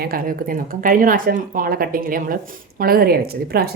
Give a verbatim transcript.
ഞാൻ കറി വെക്കുന്നതെന്ന് നോക്കാം. കഴിഞ്ഞ പ്രാവശ്യം മുളക് കട്ടിങ്ങിൽ നമ്മൾ മുളക് കറിയാണ് വെച്ചത്. ഇപ്രാവശ്യം